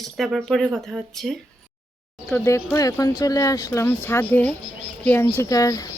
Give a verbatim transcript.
তারপর পরে কথা হচ্ছে। তো দেখো এখন চলে আসলাম ছাদে প্রিয়াঞ্চিকার